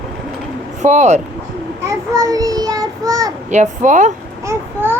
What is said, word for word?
Four. F for ear, four. F for? F for?